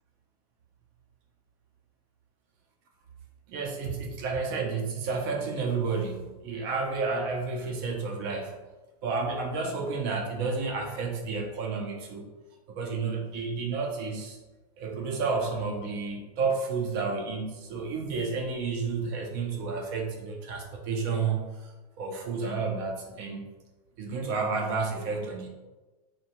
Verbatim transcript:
Yes, it's, it's like I said, it's, it's affecting everybody, eh, every every facet of life. But I'm, I'm just hoping that it doesn't affect the economy too, because you know the, the north is a producer of some of the top foods that we eat. So if there's any issue that is going to affect you know transportation for foods and all of that, then it's going to have adverse effect on it.